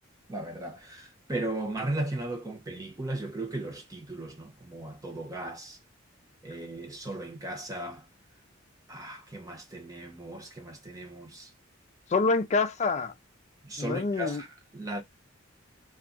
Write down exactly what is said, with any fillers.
la verdad. Pero más relacionado con películas, yo creo que los títulos, ¿no? Como A Todo Gas, eh, Solo en Casa. Ah, ¿qué más tenemos? ¿Qué más tenemos? Solo en Casa. Solo no en Casa. La...